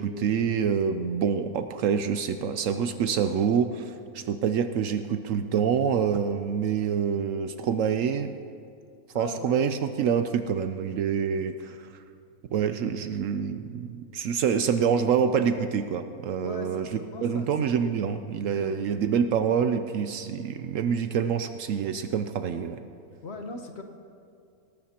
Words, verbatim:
Écoutez, euh, bon, après, je sais pas, ça vaut ce que ça vaut. Je peux pas dire que j'écoute tout le temps, euh, mais euh, Stromae, enfin, Stromae, je trouve qu'il a un truc quand même. Il est, ouais, je, je- ça, ça me dérange vraiment pas de l'écouter, quoi. Ouais, Euh, c'est je l'écoute moi pas tout le ça, temps, mais j'aime bien. Il a, il a des belles paroles, et puis c'est- même musicalement, je trouve que c'est c'est comme travailler, ouais. ouais, non, c'est comme